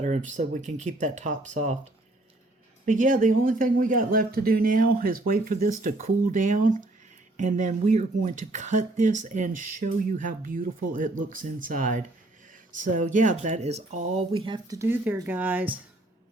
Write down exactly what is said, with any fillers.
so we can keep that top soft. But yeah, the only thing we got left to do now is wait for this to cool down, and then we are going to cut this and show you how beautiful it looks inside. So yeah, that is all we have to do there, guys.